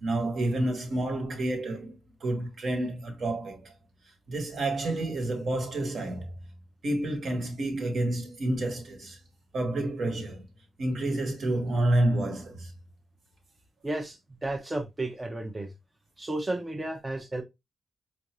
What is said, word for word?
Now, even a small creator could trend a topic. This actually is a positive side. People can speak against injustice. Public pressure increases through online voices. Yes, that's a big advantage. Social media has helped